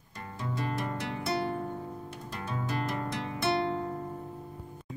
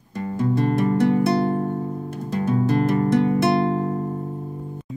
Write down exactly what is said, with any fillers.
(no speech)